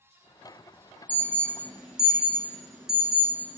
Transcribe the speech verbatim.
(no speech)